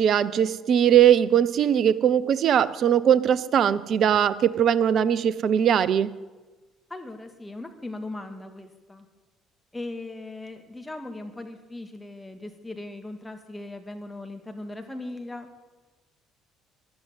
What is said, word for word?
A gestire i consigli che comunque sia sono contrastanti da che provengono da amici e familiari? Allora sì, è un'ottima domanda questa. Ehm, diciamo che è un po' difficile gestire i contrasti che avvengono all'interno della famiglia.